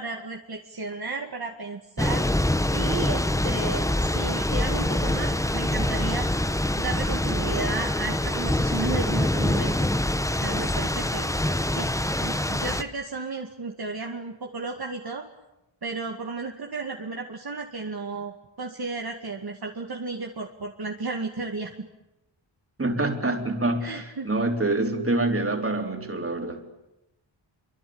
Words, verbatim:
para reflexionar, para pensar y este, me encantaría darle oportunidad a esta conversación en algún momento. Yo sé que son mis, mis teorías un poco locas y todo, pero por lo menos creo que eres la primera persona que no considera que me falta un tornillo por, por plantear mi teoría. No, no, este es un tema que da para mucho, la verdad.